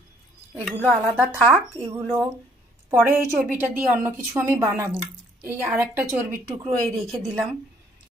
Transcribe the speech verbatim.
এগুলো আলাদা থাক, এগুলো পরে এই চর্বিটা দিয়ে অন্য কিছু আমি বানাবো। এই আর একটা চর্বির টুকরো এই রেখে দিলাম।